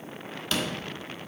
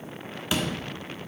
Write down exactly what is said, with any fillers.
(no speech)